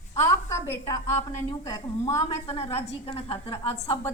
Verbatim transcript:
आपका बेटा आपने न्यू कह माँ मैं तना राजी करने खातर आज सब